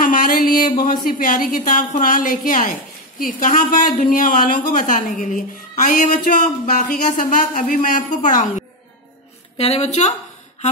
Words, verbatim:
हमारे लिए बहुत सी प्यारी किताब कुरान लेके आए कि कहाँ पर दुनिया वालों को बताने के लिए। आइए बच्चों, बाकी का सबक अभी मैं आपको पढ़ाऊंगी। प्यारे बच्चों,